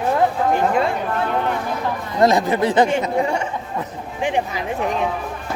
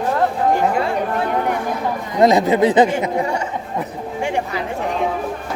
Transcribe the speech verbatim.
นั่นแหละเป็นไปยังได้แต่ผ่านได้เฉย